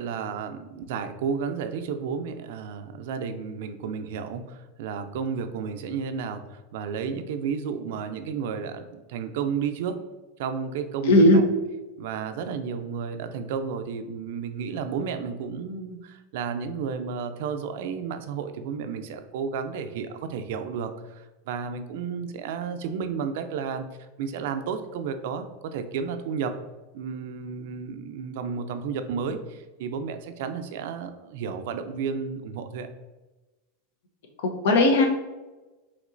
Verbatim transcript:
Là giải cố gắng giải thích cho bố mẹ, à, gia đình mình của mình hiểu là công việc của mình sẽ như thế nào và lấy những cái ví dụ mà những cái người đã thành công đi trước trong cái công việc này. Ừm, Và rất là nhiều người đã thành công rồi thì mình nghĩ là bố mẹ mình cũng là những người mà theo dõi mạng xã hội thì bố mẹ mình sẽ cố gắng để hiểu có thể hiểu được. Và mình cũng sẽ chứng minh bằng cách là mình sẽ làm tốt cái công việc đó, có thể kiếm ra thu nhập, ừm, dòng một dòng thu nhập mới thì bố mẹ chắc chắn là sẽ hiểu và động viên, ủng hộ thôi ạ. cũng có lý ha.